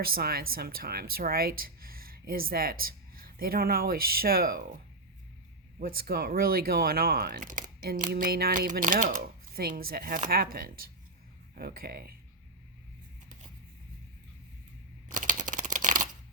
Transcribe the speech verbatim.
sign sometimes, right? Is that they don't always show what's go- really going on. And you may not even know things that have happened. Okay.